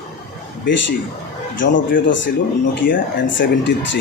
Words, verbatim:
বেশি জনপ্রিয়তা ছিল নোকিয়া এন সেভেন্টি থ্রি।